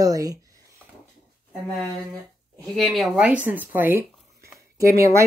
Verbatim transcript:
And then he gave me a license plate. Gave me a license